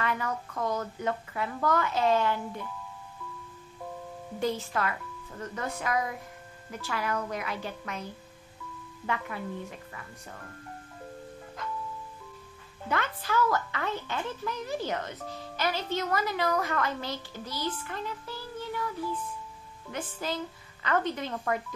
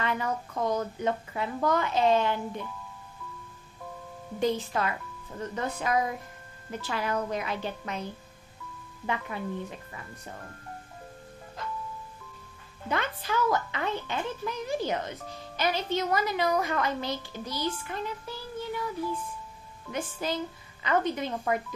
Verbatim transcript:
channel called Locrembo and Daystar. So those are the channel where I get my background music from. So that's how I edit my videos. And if you want to know how I make these kind of thing, you know, these this thing, I'll be doing a part two.